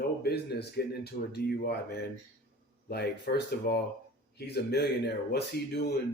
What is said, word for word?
no business getting into a D U I, man. Like, first of all, he's a millionaire. What's he doing